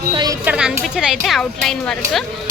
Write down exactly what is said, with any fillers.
So ఇక్కడ కనిపించేది అయితే అవుట్ లైన్ వర్క్.